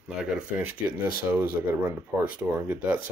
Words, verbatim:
Now I got to finish getting this hose. I got to run to the parts store and get that